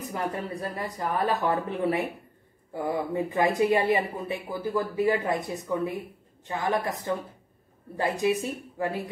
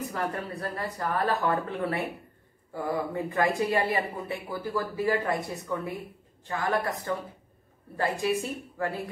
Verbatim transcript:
మాత్రం నిజంగా చాలా హారబుల్గా ఉన్నాయి. మీరు ట్రై చేయాలి అనుకుంటే కొద్ది కొద్దిగా ట్రై చేసుకోండి, చాలా కష్టం. దయచేసి ఇవన్నీ